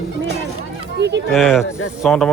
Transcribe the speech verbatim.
Evet, son